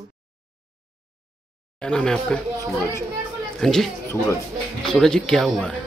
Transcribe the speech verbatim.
क्या नाम है आपका? सूरज। हाँ जी, सूरज। सूरज जी, क्या हुआ है?